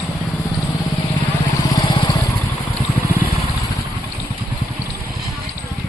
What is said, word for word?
(no speech)